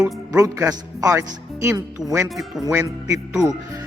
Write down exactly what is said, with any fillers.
Broadcast Arts in twenty twenty-two.